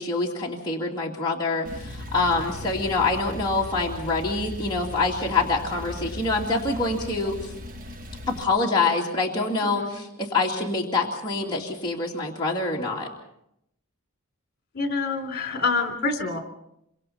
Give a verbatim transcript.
She always kind of favored my brother. Um, so, you know, I don't know if I'm ready, you know, if I should have that conversation. You know, I'm definitely going to apologize, but I don't know if I should make that claim that she favors my brother or not. You know, um, first of all,